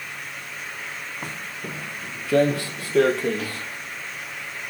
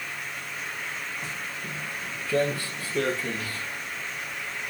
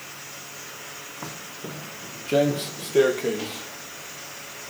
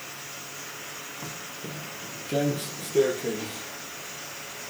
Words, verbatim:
Jen's staircase.